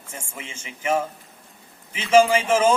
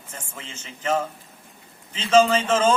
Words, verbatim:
Це своє життя віддав найдорожче.